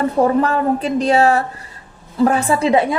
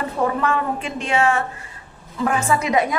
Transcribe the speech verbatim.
formal, mungkin dia merasa tidak nyaman